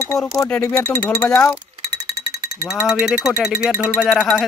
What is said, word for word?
रुको रुको teddy bear तुम ढोल बजाओ। वाह ये देखो टेडी बियर ढोल बजा रहा है।